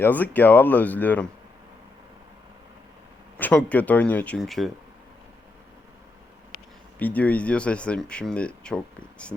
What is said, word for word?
Yazık ya, vallahi üzülüyorum. Çok kötü oynuyor çünkü. Video izliyorsa şimdi çok